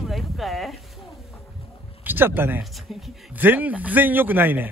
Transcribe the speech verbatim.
来ちゃったね。全然良くないね。